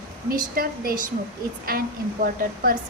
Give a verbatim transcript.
Mister Deshmukh is an important person.